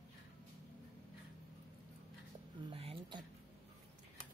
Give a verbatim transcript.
Mantap.